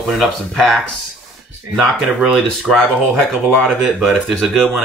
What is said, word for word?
Opening up some packs. Not going to really describe a whole heck of a lot of it, but if there's a good one,